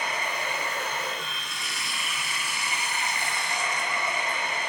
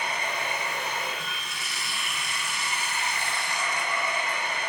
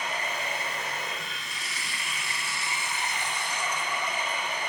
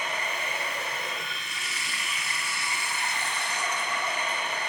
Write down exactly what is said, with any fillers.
(no speech)